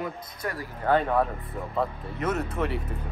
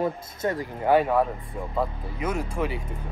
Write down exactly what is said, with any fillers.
もうちっちゃい時にああいうのあるんですよ。パッて夜トイレ行く時とか